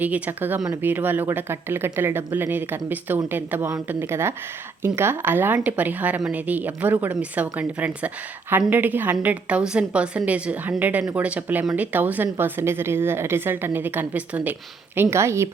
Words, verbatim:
ఇక చక్కగా మన బీరువాలో కూడా కట్టలు కట్టల డబ్బులు అనేది కనిపిస్తూ ఉంటే ఎంత బాగుంటుంది కదా. ఇంకా అలాంటి పరిహారం అనేది ఎవ్వరూ కూడా మిస్ అవ్వకండి ఫ్రెండ్స్. హండ్రెడ్కి హండ్రెడ్ థౌజండ్ పర్సెంటేజ్ హండ్రెడ్ అని కూడా చెప్పలేమండి, థౌజండ్ పర్సెంటేజ్ రిజల్ట్ అనేది కనిపిస్తుంది. ఇంకా ఈ